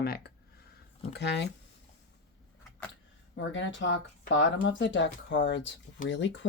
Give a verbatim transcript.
Okay, we're going to talk bottom of the deck cards really quick.